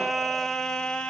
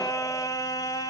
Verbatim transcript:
(no speech)